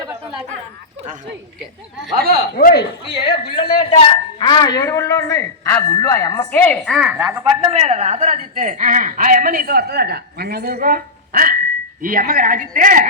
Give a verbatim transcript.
ఏడు గుళ్ళు ఉన్నాయి. ఆ గుళ్ళు ఆ అమ్మకి రాకపట్నం లేదా రాత రాజిస్తే ఆ అమ్మ నీతో వస్తుందట. ఈ అమ్మకి రాజిస్తే